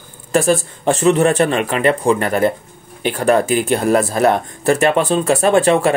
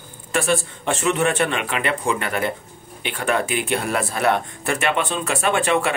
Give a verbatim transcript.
तसंच अश्रुधुराच्या नळकांड्या फोडण्यात आल्या. एखादा अतिरेकी हल्ला झाला तर त्यापासून कसा बचाव करायचा